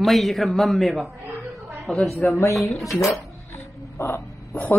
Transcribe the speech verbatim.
ꯃꯩꯁꯦ ꯈꯔ ꯃꯝꯃꯦꯕ ꯑꯗꯨꯅ ꯁꯤꯗ ꯃꯩ ꯁꯤꯗ